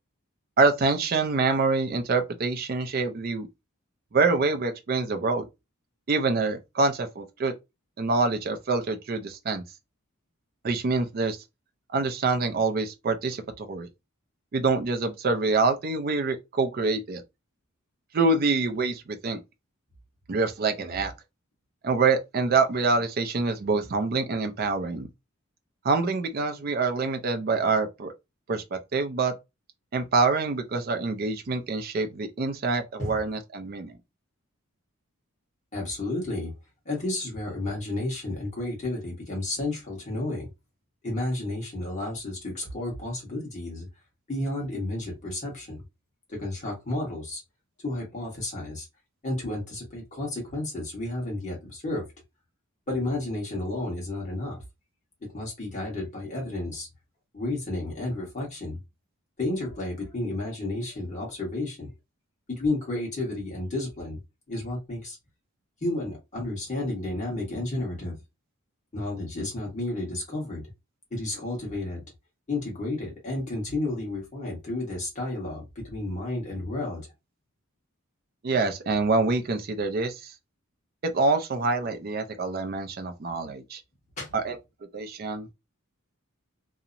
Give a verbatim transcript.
Our attention, memory, interpretation shape the very way we experience the world. Even our concept of truth and knowledge are filtered through this lens, which means there's understanding always participatory. We don't just observe reality, we re- co-create it through the ways we think, reflect, and act. And, re- and that realization is both humbling and empowering. Humbling because we are limited by our per- perspective, but empowering because our engagement can shape the insight, awareness, and meaning. Absolutely. And this is where imagination and creativity become central to knowing. Imagination allows us to explore possibilities beyond immediate perception, to construct models, to hypothesize, and to anticipate consequences we haven't yet observed. But imagination alone is not enough. It must be guided by evidence, reasoning, and reflection. The interplay between imagination and observation, between creativity and discipline, is what makes human understanding dynamic and generative. Knowledge is not merely discovered, it is cultivated, integrated, and continually refined through this dialogue between mind and world. Yes, and when we consider this, it also highlights the ethical dimension of knowledge. Our interpretation,